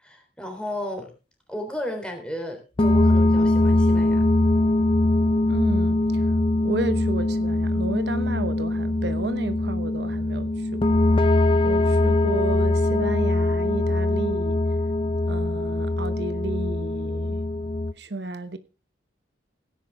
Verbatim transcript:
然后我个人感觉，就我可能比较喜欢西班牙。嗯，我也去过西班牙，挪威、丹麦我都还，北欧那一块我都还没有去过。我去过西班牙、意大利、嗯，奥地利、匈牙利。